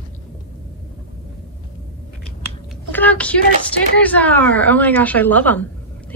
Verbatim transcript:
Look at how cute our stickers are. Oh my gosh, I love them.